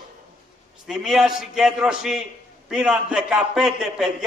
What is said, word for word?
Στη μία συγκέντρωση πήραν δεκαπέντε παιδιά.